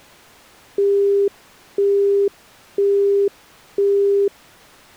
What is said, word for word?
(no speech)